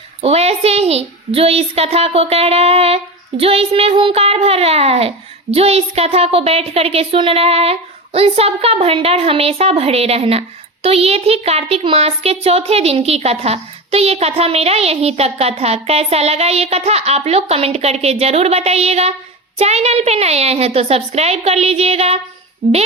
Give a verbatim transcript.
वैसे ही जो इस कथा को कह रहा है, जो इसमें हुंकार भर रहा है, जो इस कथा को बैठ करके सुन रहा है, उन सब का भंडार हमेशा भरे रहना। तो ये थी कार्तिक मास के चौथे दिन की कथा। तो ये कथा मेरा यहीं तक का था। कैसा लगा ये कथा आप लोग कमेंट करके जरूर बताइएगा। चैनल पे नए आए हैं तो सब्सक्राइब कर लीजिएगा।